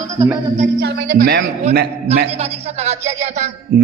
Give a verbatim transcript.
Ma'am मैं मैं लगा दिया गया था।